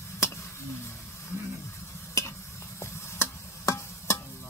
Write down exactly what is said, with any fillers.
(no speech)